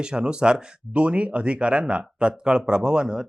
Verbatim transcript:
आदेशानुसार दोन्ही अधिकाऱ्यांना तत्काळ प्रभावानं